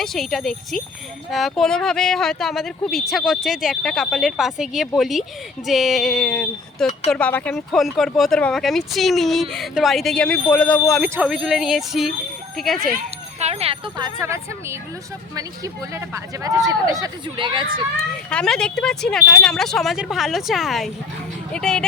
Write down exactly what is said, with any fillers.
সেইটা দেখছি। কোনোভাবে হয়তো আমাদের খুব ইচ্ছা করছে যে একটা কাপলের পাশে গিয়ে বলি যে তোর তোর বাবাকে আমি ফোন করব, তোর বাবাকে আমি চিনি, তোর বাড়িতে গিয়ে আমি বলে দেবো আমি ছবি তুলে নিয়েছি, ঠিক আছে? কারণ এত বাচ্চা বাচ্চা মেয়েগুলো সব মানে কি বলে একটা বাজে বাজে ছেলেদের সাথে জুড়ে গেছে, আমরা দেখতে পাচ্ছি না, কারণ আমরা সমাজের ভালো চাই। এটা এটা